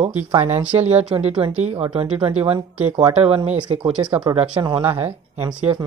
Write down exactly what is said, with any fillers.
कि financial year twenty twenty और twenty twenty one के क्वार्टर वन में इसके कोचेस का प्रोडक्शन होना है एमसीएफ में।